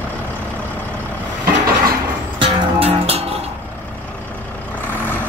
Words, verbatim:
(no speech)